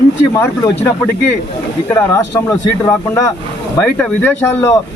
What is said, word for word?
మంచి మార్కులు వచ్చినప్పటికీ ఇక్కడ రాష్ట్రంలో సీటు రాకుండా బయట విదేశాల్లో